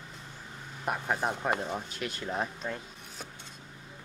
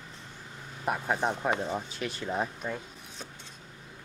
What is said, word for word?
大块大块的啊，切起来。对。